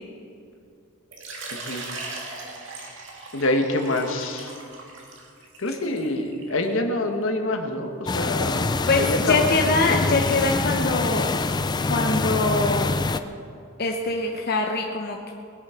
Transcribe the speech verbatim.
De ahí, ¿qué más? Creo que ahí ya no, no hay más, ¿no? O sea, Pues ya está- queda, ya queda cuando, cuando este Harry como que